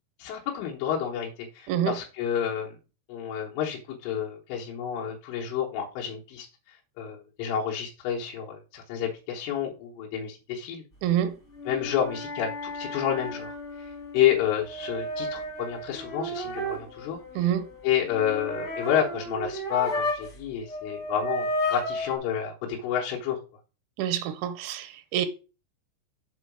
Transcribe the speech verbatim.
C'est un peu comme une drogue en vérité, Mmh mh. parce que, hem, on, heu, moi j'écoute, heu, quasiment, heu, tous les jours. Bon après j'ai une piste, heu, déjà enregistrée sur, heu, certaines applications où des musiques défilent. Mmh mh. Même genre musical, tou c'est toujours le même genre et heu, ce titre revient très souvent, ce single revient toujours Mmh mh. et heu et voilà quoi, je m'en lasse pas comme je l'ai dit et c'est vraiment gratifiant de la redécouvrir chaque jour, quoi. Ouais, je comprends et